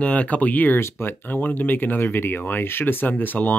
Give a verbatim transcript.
a couple years, but I wanted to make another video. I should have sent this along